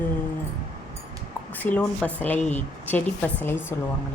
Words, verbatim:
சிலோன் பசலை, செடி பசலை சொல்லுவாங்க.